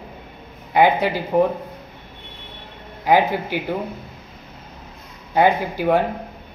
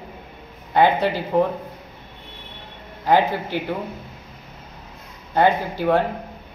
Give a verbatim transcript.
add thirty-four, add fifty-two, add fifty-one,